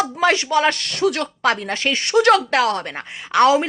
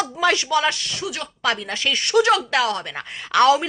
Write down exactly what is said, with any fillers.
বদমাইশ বলার সুযোগ পাবি না, সেই সুযোগ দেওয়া হবে না। আওয়ামী